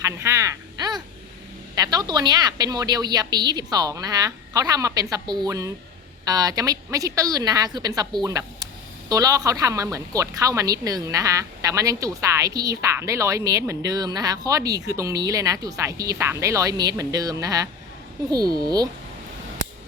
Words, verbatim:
พันห้าร้อยแต่เจ้าตัวเนี้ยเป็นโมเดลเยียปียี่สิบสองนะคะเขาทำมาเป็นสปูลเอ่อจะไม่ไม่ใช่ตื้นนะคะคือเป็นสปูลแบบตัวลอกเขาทำมาเหมือนกดเข้ามานิดนึงนะคะแต่มันยังจุสาย พี อี สาม ได้ร้อยเมตรเหมือนเดิมนะคะข้อดีคือตรงนี้เลยนะจุสาย พี อี สาม ได้ร้อยเมตรเหมือนเดิมนะคะโอ้โห